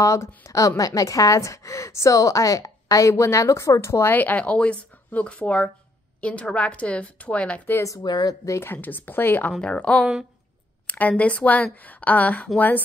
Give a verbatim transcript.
dog, uh, my, my cat. So I, I, when I look for a toy, I always look for interactive toy like this where they can just play on their own. And this one, uh, once